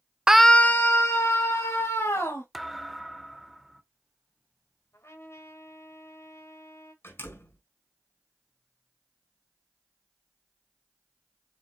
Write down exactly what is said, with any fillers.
Oh!